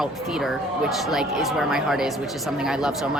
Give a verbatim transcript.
feeder, which like is where my heart is, which is something I love so much.